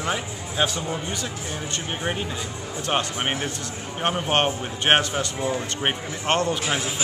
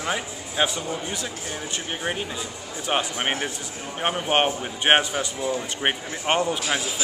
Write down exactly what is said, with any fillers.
Tonight, have some more music, and it should be a great evening. It's awesome. I mean, this is, you know, I'm involved with the Jazz Festival. It's great. I mean, all those kinds of things.